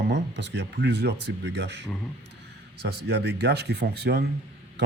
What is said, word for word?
Parce qu'il y a plusieurs types de gâches. Mm-hmm. Ça, il y a des gâches qui fonctionnent